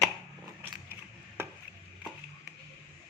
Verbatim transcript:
(no speech)